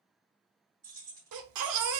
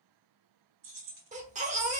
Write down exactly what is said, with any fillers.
(no speech)